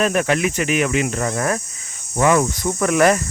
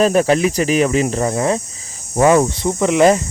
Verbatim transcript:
இந்த கள்ளிச்செடி அப்படின்றாங்க. வாவ், சூப்பர்ல.